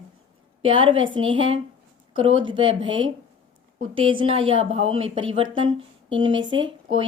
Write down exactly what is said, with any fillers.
प्यार व स्नेह, क्रोध व भय, उत्तेजना या भाव में परिवर्तन, इनमें से कोई